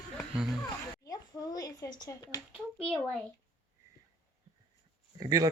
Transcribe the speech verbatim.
Угу. Be a fool is to be away. Біла